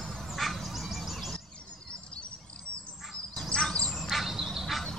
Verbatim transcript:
(no speech)